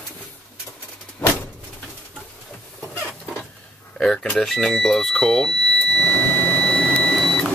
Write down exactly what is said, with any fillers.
Air conditioning blows cold.